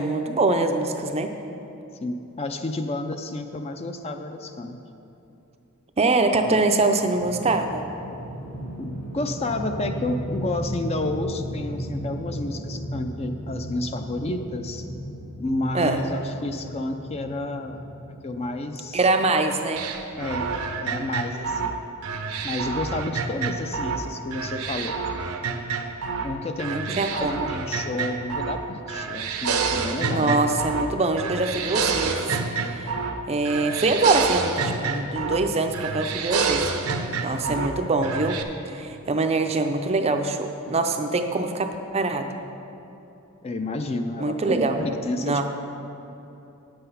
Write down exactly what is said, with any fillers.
Muito boas as músicas, né? Sim, acho que de banda, assim, a que eu mais gostava era Skank. É, era Capital Inicial você não gostava? Gostava até que eu gosto, ainda ouço, tem assim, até algumas músicas que são as minhas favoritas, mas é. Acho que Skank era a que eu mais... Era mais, né? É, era mais, assim. Mas eu gostava de todas assim, essas que você falou. Um que eu tenho muito de conta, de show, muito da Pitty. Nossa, é muito bom, eu já fui duas vezes. É, fui agora, assim, em dois anos pra cá eu fui duas vezes. Nossa, é muito bom, viu? É uma energia muito legal o show. Nossa, não tem como ficar parado. Eu imagino. Muito legal. Não.